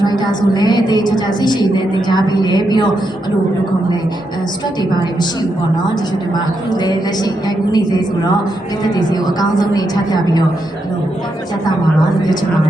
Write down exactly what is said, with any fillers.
ရိုက်တာဆိုလဲတေချာချာစိတ်ရှိတဲ့တင်ကြားပေးတယ်ပြီးတော့အဲ့လိုဘယ်လိုခေါ်မလဲအဲ stress တွေပါတယ်မရှိဘူးပေါ့နော်ဒီရှင်တွေမှာအခုလည်းလက်ရှိရိုက်ကူးနေသေးဆိုတော့ပြည်သက်တွေစီကိုအကောင်းဆုံးနေချပြပြီးတော့အဲ့လိုစက်တာပါတော့လို့ပြောချင်ပါတယ်